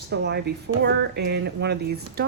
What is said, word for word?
the lie before in one of these